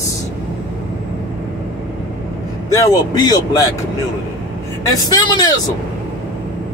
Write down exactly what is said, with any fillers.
there will be a black community. And feminism